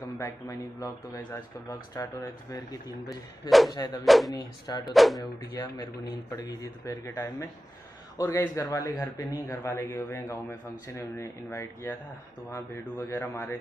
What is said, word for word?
Welcome back to my new blog. तो guys आज का ब्लॉग स्टार्ट हो रहा है दोपहर के तीन बजे। वैसे शायद अभी भी नहीं स्टार्ट होता, मैं उठ गया, मेरे को नींद पड़ गई थी दोपहर के टाइम में। और गाइस घर वाले घर पे नहीं, घर वाले गए हुए हैं, गांव में फंक्शन है, उन्हें इनवाइट किया था तो वहाँ भेड़ू वगैरह मारे